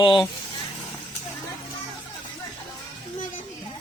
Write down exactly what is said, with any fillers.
Oh.